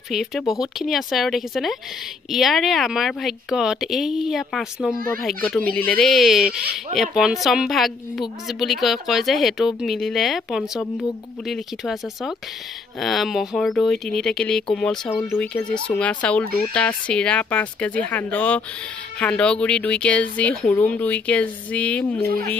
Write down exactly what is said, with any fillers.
fifth বহুতখিনি আছে আৰু দেখিছেনে ইয়াৰে আমাৰ ভাগ্যত এইয়া পাঁচ নম্বৰ ভাগ্যটো মিলিলে ৰে এ পঞ্চম ভাগ ভোগ বুলি কয় যে হেতু মিলিলে পঞ্চম ভোগ বুলি লিখি থোৱা আছে চক মহৰ দৈ তিনি টেকেলি কোমল চাউল দুই কেজি চুঙা চাউল দুটা চিৰা পাঁচ কেজি সান্দহ সান্দহগুৰি দুই কেজি হুৰুম দুই কেজি মুড়ি